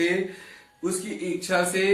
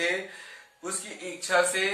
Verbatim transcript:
उसकी इच्छा से